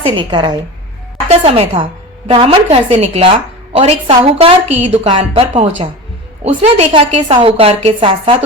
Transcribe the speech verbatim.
से लेकर आए। रात का समय था। ब्राह्मण घर से निकला और एक साहूकार की दुकान पर पहुंचा। उसने देखा कि साहूकार के साथ साथ